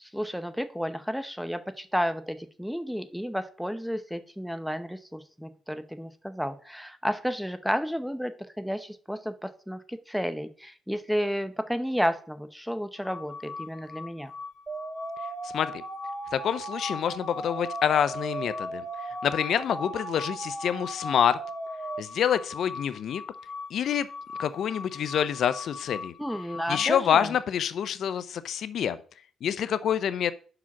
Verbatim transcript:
Слушай, ну прикольно, хорошо. Я почитаю вот эти книги и воспользуюсь этими онлайн-ресурсами, которые ты мне сказал. А скажи же, как же выбрать подходящий способ постановки целей, если пока не ясно, вот что лучше работает именно для меня? Смотри, в таком случае можно попробовать разные методы. Например, могу предложить систему смарт, сделать свой дневник или какую-нибудь визуализацию целей. Хм, надо Еще же. важно прислушиваться к себе. Если какой-то метод